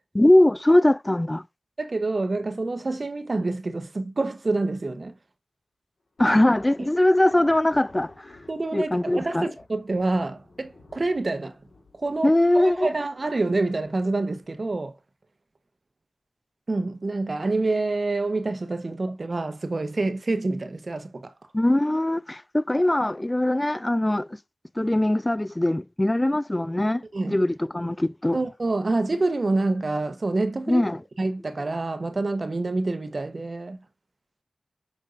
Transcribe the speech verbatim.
おお、そうだったんだ。だけど、なんかその写真見たんですけど、すっごい普通なんですよね。じ実物はそうでもなかったっていうそうでもないっていうか、感じですか？私たちにとっては、え、これみたいな、こへの、こういう階え。段あるよねみたいな感じなんですけど、うん、なんかアニメを見た人たちにとっては、すごい聖聖地みたいですよ、あそこが。うーん、そっか、今いろいろね、あの、スストリーミングサービスで見られますもんね。うん。ジブリとかもきっと。そうそう、あ、ジブリもなんか、そう、ネットフリックスね。に入ったから、またなんかみんな見てるみたいで。